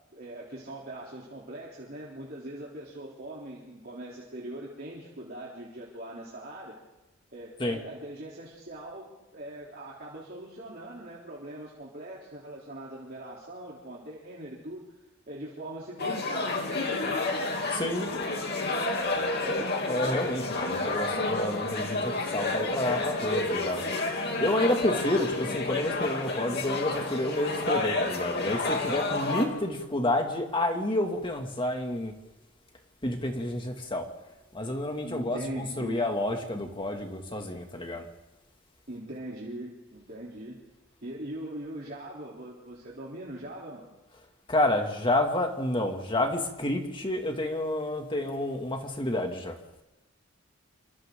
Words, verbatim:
é, que são operações complexas, né? Muitas vezes a pessoa forma em, em comércio exterior e tem dificuldade de, de atuar nessa área. É, a inteligência artificial é, acaba solucionando, né, problemas complexos, né, relacionados à numeração, de container e tudo, é, de forma a se... Sim. É, realmente, a inteligência artificial está aí para tudo, tá? Eu ainda prefiro, tipo assim, quando eu escrevo no código, eu ainda prefiro eu mesmo escrever, tá ligado? Aí se eu tiver com muita dificuldade, aí eu vou pensar em pedir para inteligência artificial. Mas eu, normalmente eu gosto entendi. de construir a lógica do código sozinho, tá ligado? Entendi, entendi. E, e, o, e o Java, você domina o Java, mano? Cara, Java não. JavaScript eu tenho, tenho uma facilidade já.